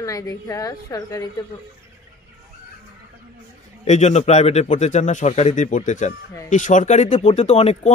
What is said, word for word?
নাই দেখা সরকারিতে এই জন্য প্রাইভেটে পড়তে চান না, সরকারিতেই পড়তে চান। এই সরকারিতে পড়তে তো অনেক